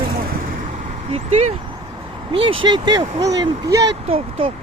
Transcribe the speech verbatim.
Йти. Мені ще йти хвилин п'ять, тобто